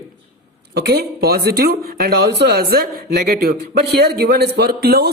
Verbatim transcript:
Okay, positive and also as a negative, but here given is for close